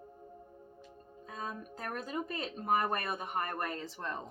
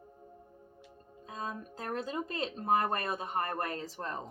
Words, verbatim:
Um, they were a little bit my way or the highway as well.